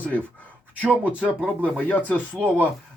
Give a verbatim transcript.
В чому це проблема? Я це слово